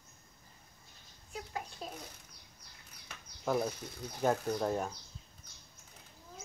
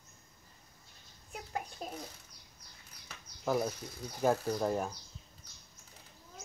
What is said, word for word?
Super sih. Kalau si jatuh kayak.